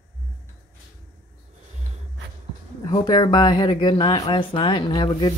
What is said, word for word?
I hope everybody had a good night last night and have a good